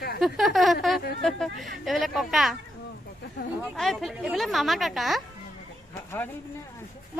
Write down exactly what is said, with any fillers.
এইফালে ককা এইফালে মামা কাকা